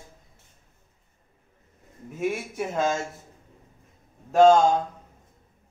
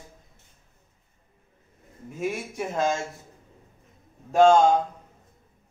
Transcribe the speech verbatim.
which has the